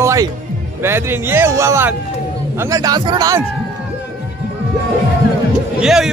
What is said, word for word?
भाई बेहतरीन, ये हुआ बात। अंकल डांस करो, डांस। ये